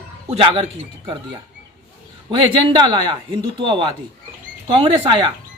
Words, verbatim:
उजागर कर दिया। वह एजेंडा लाया हिंदुत्ववादी, कांग्रेस आया